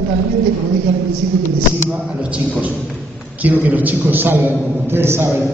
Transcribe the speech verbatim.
Totalmente, como dije al principio, que les sirva a los chicos. Quiero que los chicos salgan, como ustedes saben,